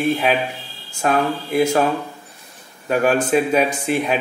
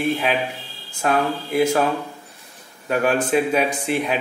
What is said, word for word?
He had sung a song. The girl said that she had